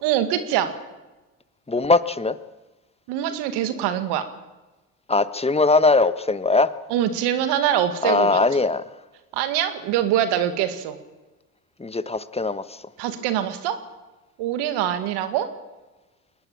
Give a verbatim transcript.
어, 끝이야. 못 맞추면? 못 맞추면 계속 가는 거야. 아, 질문 하나를 없앤 거야? 어, 질문 하나를 없애고 아, 맞춰. 아니야. 아니야? 몇, 뭐야, 나 몇 개 했어? 이제 다섯 개 남았어. 다섯 개 남았어? 오리가 아니라고?